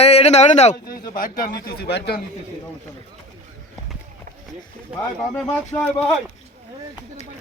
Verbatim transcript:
এটা নাও এটা নাও বাইকটা নিতেছি বাইকটা নিতেছি সমস্যা নেই ভাই বামে মাছ নাই ভাই